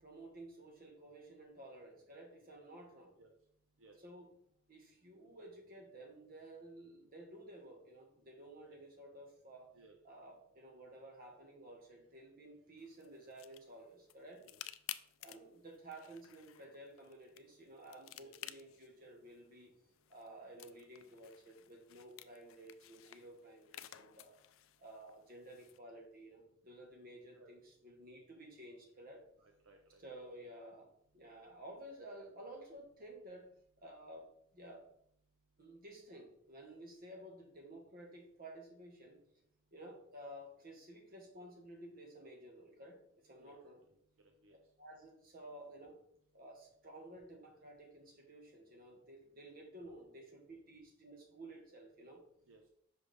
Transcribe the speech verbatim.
promoting social cohesion and tolerance, correct? If I'm not wrong. Yes. Yes. So if you educate them, they'll they'll do their work. You know, they don't want any sort of uh, Yeah. uh, you know whatever happening outside. They'll be in peace and resilience always, correct? Yes. And that happens in fragile communities. You know, I'm hopefully in future will be uh, you know leading towards it with no crime rate, with zero crime rate, and uh, uh, gender equality. You know, those are the major Right. things will need to be changed, correct? Right, right, right. So yeah, yeah. Always, I'll, I'll also think that uh, yeah, mm, this thing when we say about the democratic participation, you know, uh, civic responsibility plays a major role. Correct? If I'm not wrong, Correct, correct, yes. as it's uh, you know uh, stronger democratic institutions, you know they, they'll get to know they should be taught in the school itself, you know Yes.